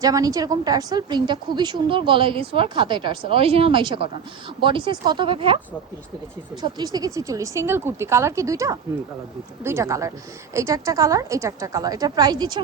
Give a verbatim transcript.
জামা নিচে এরকম টার্সেল, প্রিন্টটা খুবই সুন্দর, গলায় লেস ওয়ার্ক, হাতায় tassel, original Maisha cotton. Body size কত হবে ভাইয়া? ছত্রিশ থেকে ছিচল্লিশ। সিঙ্গেল কুর্তি, কালার কি দুইটা? দুইটা কালার, এইটা একটা কালার, এইটা একটা কালার। এটা প্রাইস দিচ্ছেন